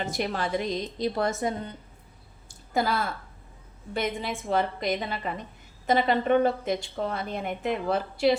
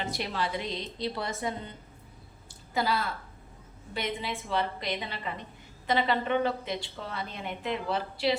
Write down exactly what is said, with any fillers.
నడిచే మాదిరి ఈ పర్సన్ తన బిజినెస్ వర్క్ ఏదైనా కానీ తన కంట్రోల్లోకి తెచ్చుకోవాలి అని అయితే వర్క్ చేస్తూ